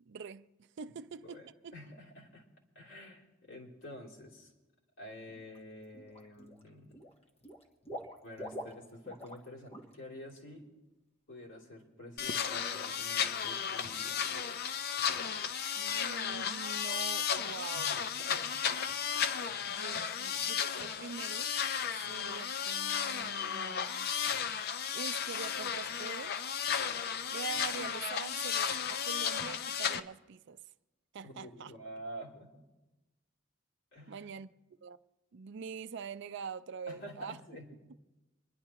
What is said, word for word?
Re. Bueno. Entonces, eh, bueno, este, este está como interesante. ¿Qué harías si pudiera ser presidente de Estados Unidos por un día? Mm, no, wow. Yo sí, yo creo que lo primero sería como... Uy, quería tantas cosas. Le bajaría los aranceles a Colombia y quitaría las pizzas. Wow. Mañana mi visa denegada otra vez. Ah, Sí.